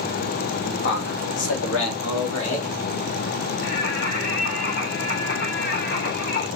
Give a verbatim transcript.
Fuck. Said the rat all over egg.